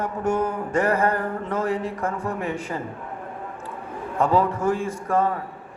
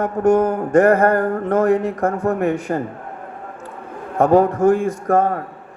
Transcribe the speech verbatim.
అప్పుడు they have no any confirmation about who is God.